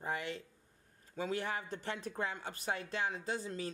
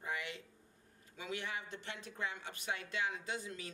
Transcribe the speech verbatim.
right? When we have the pentagram upside down, it doesn't mean